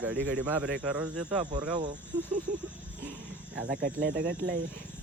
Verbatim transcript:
घडी घडी महाबरे करून देतो पोरगा हो. आता कटलंय तर कटलंय.